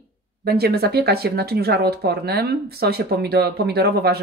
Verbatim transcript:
Będziemy zapiekać je w naczyniu żaroodpornym w sosie pomidor- pomidorowo-warzywnym.